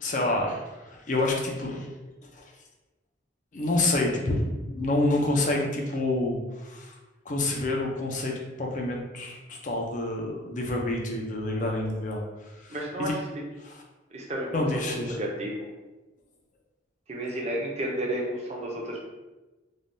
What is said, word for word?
sei lá, eu acho que tipo, não sei, tipo, não, não consigo tipo, conceber o conceito propriamente total de livre-arbítrio e de liberdade individual. Mas não acho que tipo, isso também não pode ser negativo. Imagina, entender a evolução das outras